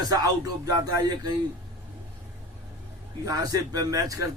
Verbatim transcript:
ऐसा out of जाता है, ये कहीं यहाँ से मैच कर